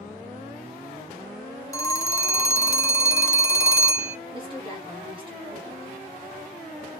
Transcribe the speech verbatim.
Let's do that one. Let's do that one.